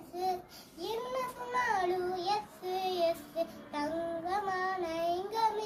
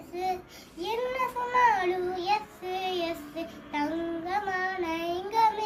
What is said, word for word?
என்ன சொன்னாலும் S S தங்கமான